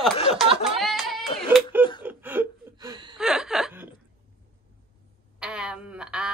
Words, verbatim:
um,